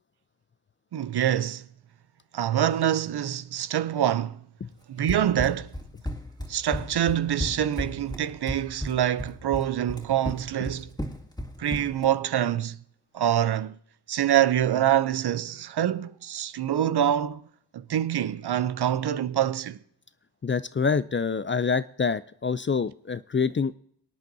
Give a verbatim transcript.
Yes, awareness is step one. Beyond that, structured decision making techniques like pros and cons list, pre-mortems, or scenario analysis help slow down thinking and counter impulsive. That's correct. Uh, I like that. Also, uh, creating